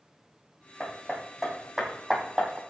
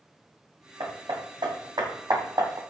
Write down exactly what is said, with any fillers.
(no speech)